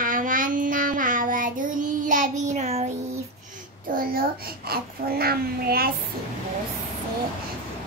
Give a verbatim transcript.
আমার নাম আবাদুল্লাহ বিন আরিফ। চলো এখন আমরা শিখবো